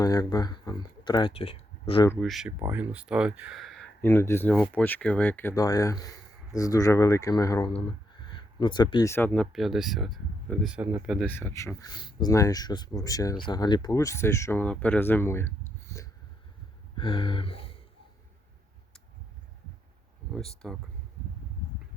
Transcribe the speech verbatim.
Якби там третій жируючий пагін ставить. Іноді з нього почки викидає з дуже великими гронами. Ну це п'ятдесят на п'ятдесят. п'ятдесят на п'ятдесят, що з нею щось взагалі, взагалі вийде і що вона перезимує. Е... Ось так.